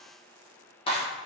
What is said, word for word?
(no speech)